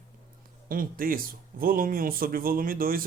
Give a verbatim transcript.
um terço. Volume um sobre volume dois,